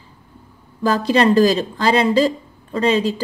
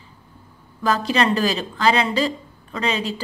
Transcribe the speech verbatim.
ബാക്കി രണ്ട് വരും. ആ രണ്ട് ഇവിടെ എഴുതിയിട്ട്